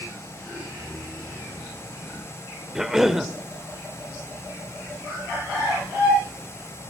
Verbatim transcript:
(no speech)